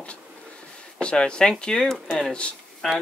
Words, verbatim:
So thank you, and it's